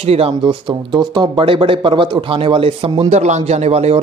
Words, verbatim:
श्री राम। दोस्तों दोस्तों बड़े बड़े पर्वत उठाने वाले, समुंदर लांघ जाने वाले और